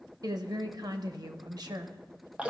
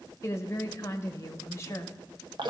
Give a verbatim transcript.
It is very kind of you, I'm sure.